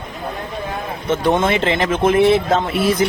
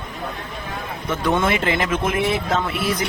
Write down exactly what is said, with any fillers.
तो दोनों ही ट्रेनें बिल्कुल एकदम ईजिली